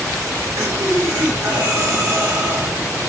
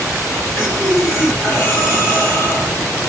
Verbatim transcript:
(no speech)